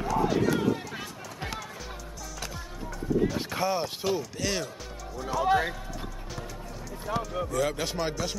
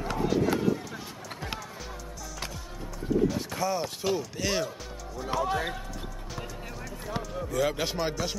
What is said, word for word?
That's cars too. Damn. One all green. Yep, that's my that's